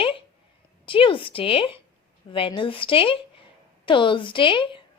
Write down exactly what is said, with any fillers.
Tuesday, Wednesday, Thursday,